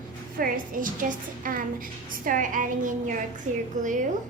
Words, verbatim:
First is just um, start adding in your clear glue.